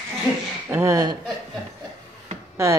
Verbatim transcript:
Uh, uh,